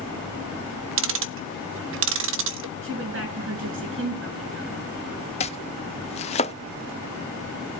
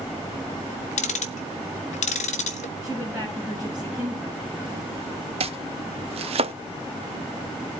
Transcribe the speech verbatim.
She went back to her gypsy kindergarten.